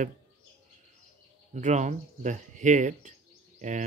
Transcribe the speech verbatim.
I've drawn the head and